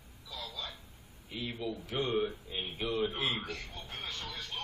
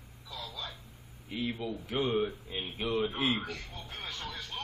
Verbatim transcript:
Called what? Evil good and good evil.